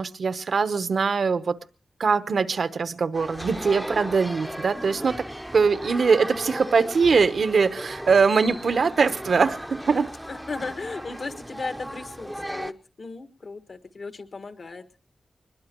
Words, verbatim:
что я сразу знаю, вот как начать разговор, где продавить, да. То есть, ну, так, э, или это психопатия, или, э, манипуляторство. Ну, то есть у тебя это присутствует. Ну, круто, это тебе очень помогает.